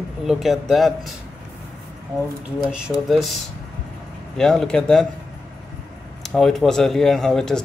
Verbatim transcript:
Look at that. How do I show this? Yeah, look at that. How it was earlier and how it is